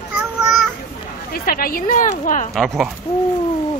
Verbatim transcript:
Está cayendo agua. Agua. Uh.